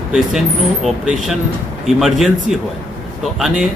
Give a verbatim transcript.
પેશન્ટનું operation emergency હોય તો આને